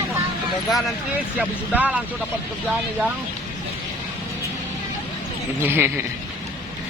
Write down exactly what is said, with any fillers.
Semoga nanti siap sudah langsung dapat kerjaan yang